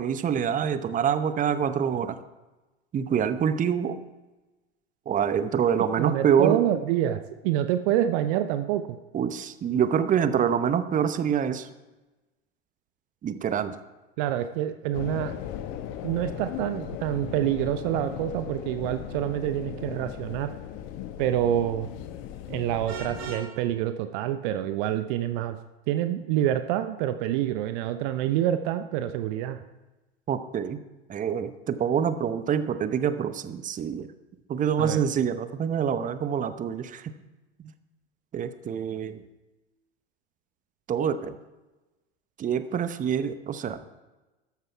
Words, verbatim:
y soledad de tomar agua cada cuatro horas y cuidar el cultivo, o adentro de lo Y menos comer todos peor, los días. Y no te puedes bañar tampoco. pues yo creo que dentro de lo menos peor sería eso, literal. Claro, es que en una no está tan, tan peligrosa la cosa porque igual solamente tienes que racionar, pero en la otra sí hay peligro total, pero igual tiene más, tienes libertad, pero peligro. En la otra no hay libertad, pero seguridad. Ok, eh, te pongo una pregunta hipotética pero sencilla, un poquito A más ver, sencilla, no tan elaborada como la tuya. Este, todo depende. ¿Qué prefieres? O sea,